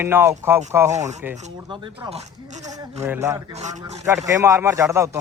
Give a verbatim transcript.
ਇੰਨਾ ਔਖਾ ਔਖਾ ਹੋਣ ਕੇ ਤੋੜਦਾ ਤੇ ਭਰਾਵਾ ਵੇਖ ਲਾ ਝਟਕੇ ਮਾਰ ਮਾਰ ਚੜਦਾ ਉੱਤੋਂ